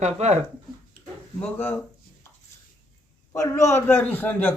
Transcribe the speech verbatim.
काय मग पडलो आजारी संध्याकाळी.